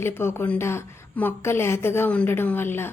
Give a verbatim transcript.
వెళ్ళిపోకుండా మొక్క లేతగా ఉండడం వల్ల